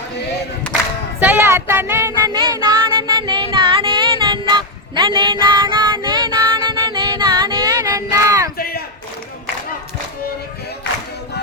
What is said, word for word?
saya tane nane nane nane nane nanna nane nana nane nane nane nanna